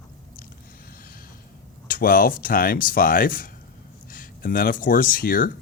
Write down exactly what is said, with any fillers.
twelve times five. And then, of course, here